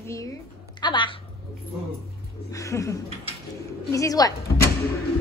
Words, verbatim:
View. Abah. This is what?